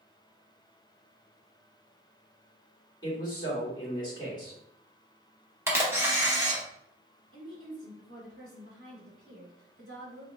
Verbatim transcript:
It was so in this case. In the instant before the person behind it appeared, the dog looked